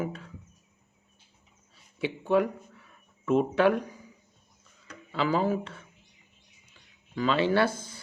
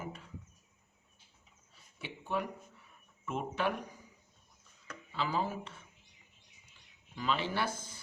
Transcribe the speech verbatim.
equal total amount minus